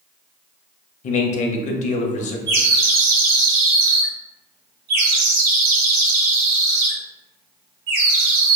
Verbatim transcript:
He maintained a good deal of reserve.